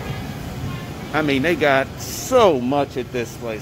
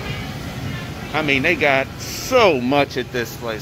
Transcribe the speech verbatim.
I mean, they got so much at this place.